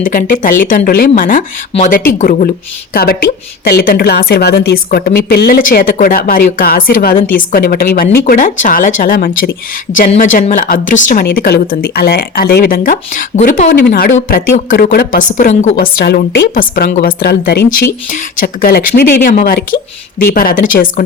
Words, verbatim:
ఎందుకంటే తల్లిదండ్రులే మన మొదటి గురువులు కాబట్టి తల్లిదండ్రుల ఆశీర్వాదం తీసుకోవటం, మీ పిల్లల చేత కూడా వారి యొక్క ఆశీర్వాదం తీసుకొనివ్వటం, ఇవన్నీ కూడా చాలా చాలా మంచిది. జన్మ జన్మల అదృష్టం అనేది కలుగుతుంది. అలా అదేవిధంగా గురు పౌర్ణమి నాడు ప్రతి ఒక్కరూ కూడా పసుపు రంగు వస్త్రాలు ఉంటే పసుపు రంగు వస్త్రాలు ధరించి చక్కగా లక్ష్మీదేవి అమ్మవారికి దీపారాధన చేసుకుంటారు.